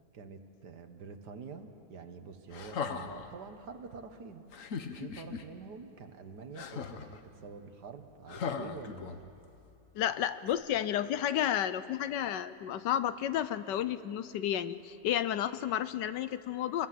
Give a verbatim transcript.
كانت بريطانيا، يعني بصي هو طبعا حرب طرفين، في طرف منهم كان المانيا كانت سبب الحرب على لا لا بص، يعني لو في حاجة لو في حاجة تبقى صعبة كده فانت قول لي في النص ليه، يعني ايه المانيا؟ اصلا ما اعرفش ان المانيا كانت في الموضوع.